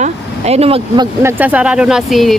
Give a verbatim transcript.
Ayun, mag, mag, nagsasarado na si